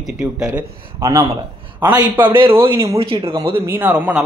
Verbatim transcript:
திட்டி விட்டாரு அண்ணாமலை. ஆனால் இப்போ அப்படியே ரோஹிணி முழிச்சிட்டு இருக்கும்போது மீனா ரொம்ப